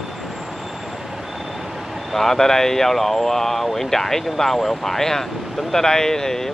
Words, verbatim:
Đó, tới đây giao lộ uh, Nguyễn Trãi chúng ta quẹo phải ha. Tính tới đây thì